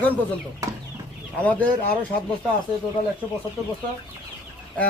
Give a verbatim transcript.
এখন পর্যন্ত আমাদের আরও সাত বস্তা আছে, টোটাল একশো পঁচাত্তর বস্তা